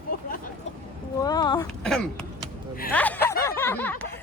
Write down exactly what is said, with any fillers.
뭐야?